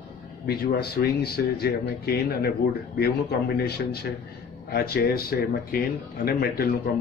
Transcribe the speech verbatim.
બીજું આ સ્વિંગ છે જે અમે કેન અને વુડ બેવનું કોમ્બિનેશન છે. આ ચેર છે એમાં કેન અને મેટલનું